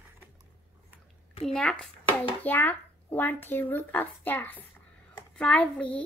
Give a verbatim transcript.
Next, the yak went to look upstairs. Lively